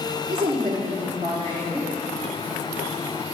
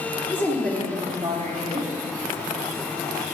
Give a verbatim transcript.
Isn't it a good